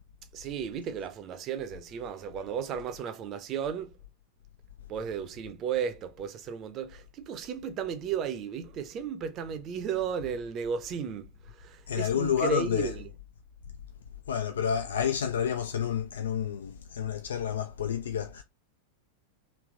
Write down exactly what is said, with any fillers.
Sí, viste que las fundaciones encima, o sea, cuando vos armás una fundación, podés deducir impuestos, podés hacer un montón. Tipo, siempre está metido ahí, ¿viste? Siempre está metido en el negocín. En es algún lugar donde. Bueno, pero ahí ya entraríamos en un, en un, en una charla más política.